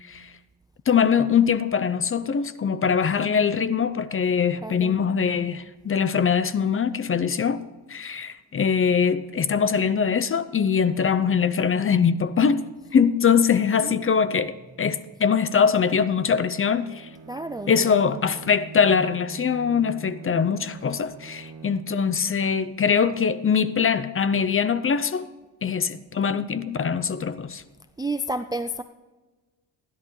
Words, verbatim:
tomarme un tiempo para nosotros, como para bajarle el ritmo, porque Ujú. venimos de, de la enfermedad de su mamá que falleció. Eh, estamos saliendo de eso y entramos en la enfermedad de mi papá. Entonces, así como que es- hemos estado sometidos a mucha presión. Claro, Eso entiendo. afecta la relación, afecta muchas cosas. Entonces, creo que mi plan a mediano plazo es ese, tomar un tiempo para nosotros dos. Y están pensando